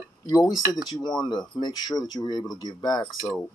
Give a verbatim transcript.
you always said that you wanted to make sure that you were able to give back. So